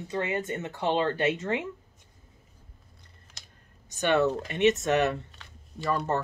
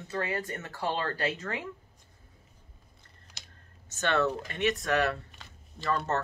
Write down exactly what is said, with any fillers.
threads in the color Daydream. So, and it's a yarn bar